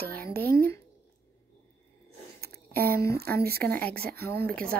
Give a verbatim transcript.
understanding. And I'm just gonna exit home because I